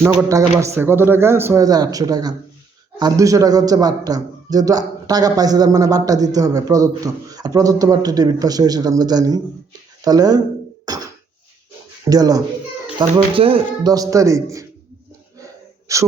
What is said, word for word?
নগদ টাকা বাড়ছে কত টাকা ছয় হাজার আটশো টাকা আর দুইশো টাকা হচ্ছে বাট্টা যেহেতু টাকা পাইছে তার মানে বাট্টা দিতে হবে প্রদত্ত আর প্রদত্ত বাট্টা ডেবিট পাশে হয় সেটা আমরা জানি তাহলে গেল তারপর হচ্ছে দশ তারিখ